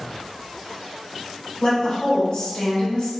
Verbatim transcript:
Let the whole stand in the